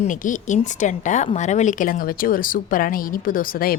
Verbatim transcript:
இன்றைக்கி இன்ஸ்டண்ட்டாக மரவள்ளி கிழங்கு வச்சு ஒரு சூப்பரான இனிப்பு தோசை தான்